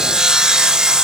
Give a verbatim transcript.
(no speech)